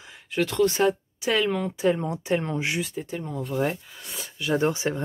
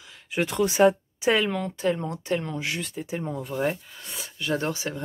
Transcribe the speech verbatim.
Je trouve ça tellement, tellement, tellement juste et tellement vrai. J'adore, c'est vrai.